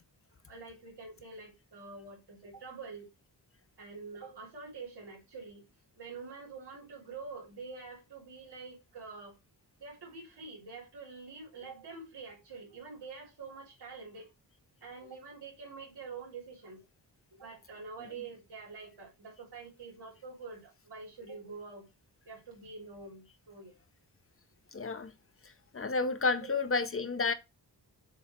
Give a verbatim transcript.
uh, like we can say like uh, what to say trouble and uh, assaultation. Actually, when women want to grow, they have to be like uh, they have to be free, they have to leave, let them free. Actually, even they have so much talent, they, and even they can make their own decisions. But uh, nowadays they are like uh, the society is not so good, why should you go out, you have to be in home. So yes. Yeah. As I would conclude by saying that